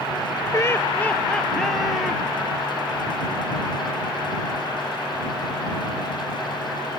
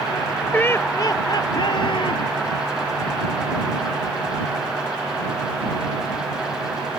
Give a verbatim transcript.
(no speech)